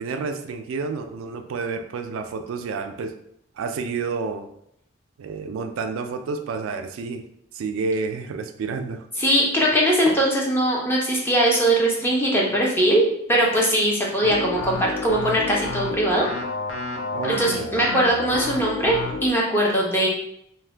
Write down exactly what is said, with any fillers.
tiene restringido, no, no, no puede ver pues las fotos, ya pues ha seguido eh, montando fotos para saber si sigue respirando. Sí, creo que en ese entonces no, no existía eso de restringir el perfil, pero pues sí se podía como compartir, como poner casi todo privado. Ok, Entonces me acuerdo como de su nombre y me acuerdo de